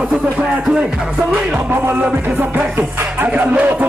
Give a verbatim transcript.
So badly, some lean on mama love me cause I'm gangster. I got love for